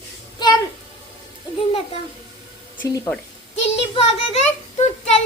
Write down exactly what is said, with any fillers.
chilli powder chilli powder